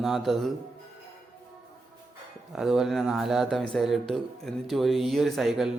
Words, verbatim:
ഒന്നാമത്തത് അതുപോലെ തന്നെ നാലാമത്തെ മിസൈലിട്ടു. എന്നിട്ട് ഒരു ഈ ഒരു സൈക്കിളിന്